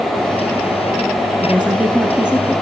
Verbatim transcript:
Gracias, Dios, Marquesito.